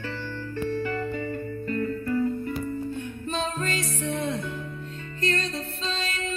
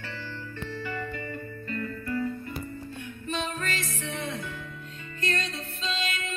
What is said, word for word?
Marisa, you're the